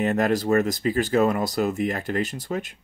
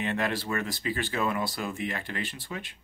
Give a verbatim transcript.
and that is where the speakers go and also the activation switch.